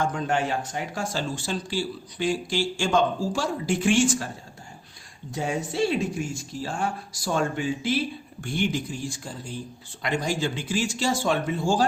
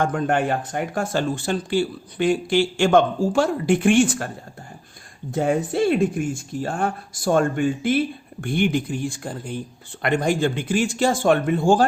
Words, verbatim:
Carbon dioxide का solution के पे के एबव ऊपर डिक्रीज कर जाता है। जैसे ही डिक्रीज किया सॉल्बिलिटी भी डिक्रीज कर गई। अरे भाई जब डिक्रीज किया सॉल्बिल होगा